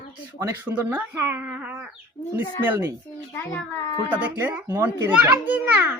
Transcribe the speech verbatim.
অনেক সুন্দর না? স্মেল নেই, ফুলটা দেখলে মন কেড়ে যায়।